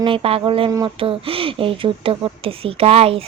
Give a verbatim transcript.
আমি পাগলের মতো এই যুদ্ধ করতেছি গাইস।